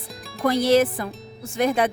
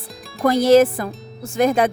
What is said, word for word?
conheçam os verdadeiros